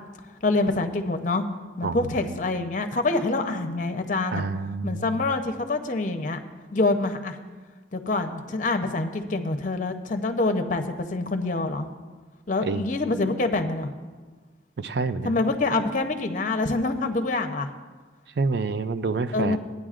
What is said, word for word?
เราเรียนภาษาอังกฤษหมดเนาะพวก text อะไรอย่างเงี้ยเขาก็อยากให้เราอ่านไงอาจารย์เหมือนซัมเมอร์ที่เขาก็จะมีอย่างเงี้ยโยนมาอ่ะเดี๋ยวก่อนฉันอ่านภาษาอังกฤษเก่งกว่าเธอแล้วฉันต้องโดนอยู่ แปดสิบเปอร์เซ็นต์ คนเดียวเหรอแล้วอีก ยี่สิบเปอร์เซ็นต์ พวกแกแบ่งกันเหรอไม่ใช่เหมือนทำไมพวกแกเอาแค่ไม่กี่หน้าแล้วฉันต้องทำทุกอย่างล่ะใช่ไหมมันดูไม่แฟร์